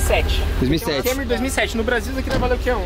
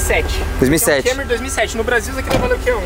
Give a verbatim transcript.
dois mil e sete. dois mil e sete. É um Camry dois mil e sete. No Brasil, isso aqui vai valer o quê?